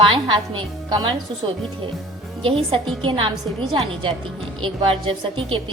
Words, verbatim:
बाएं हाथ में कमल सुशोभित है। यही सती के नाम से भी जानी जाती हैं। एक बार जब सती के